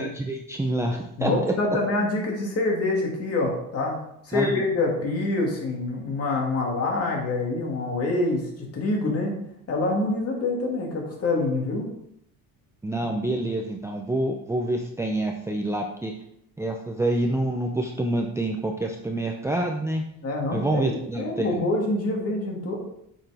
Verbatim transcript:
direitinho lá. Vou dar também uma dica de cerveja aqui, ó, tá? Cerveja Pilsen, uma, uma Lager aí, um Always de trigo, né? Ela harmoniza bem também com a costelinha, viu? Não, beleza, então vou, vou ver se tem essa aí lá, porque essas aí não, não costuma ter em qualquer supermercado, né? É, Mas não vamos ver se tem. deve ter. Hoje em dia vende em todo.